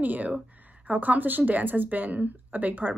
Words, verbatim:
you, how competition dance has been a big part of